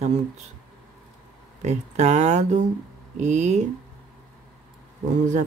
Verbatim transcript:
Tá muito apertado e vamos